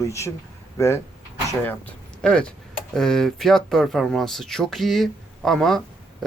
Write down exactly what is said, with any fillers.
için ve şey yaptı. Evet, e, fiyat performansı çok iyi ama